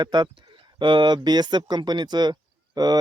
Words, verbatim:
येतात बी S F कंपनीचं